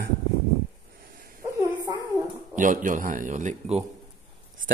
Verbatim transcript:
Your your hand, your leg go.